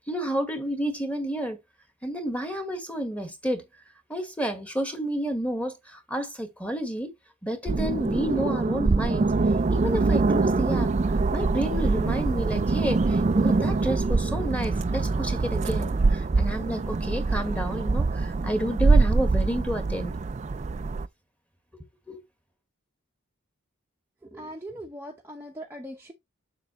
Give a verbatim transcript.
You know, how did we reach even here? And then why am I so invested? I swear, social media knows our psychology better than we know our own minds. Even if I close the app, my brain will remind me, like, hey, you know, that dress was so nice, let's go check it again. And I'm like, okay, calm down, you know, I don't even have a wedding to attend. And you know what? Another addiction.